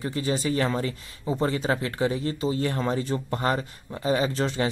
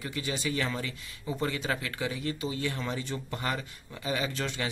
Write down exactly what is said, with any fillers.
क्योंकि जैसे ये हमारी ऊपर की तरफ हिट करेगी तो ये हमारी जो बाहर एग्जॉस्ट गैस